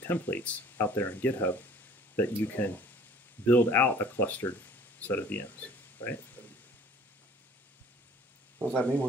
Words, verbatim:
templates out there in GitHub that you can build out a clustered set of V Ms, right? What does that mean?